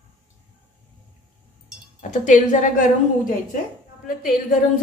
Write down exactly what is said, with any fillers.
आता तेल जरा गरम होऊ द्यायचंय. आपलं तेल गरम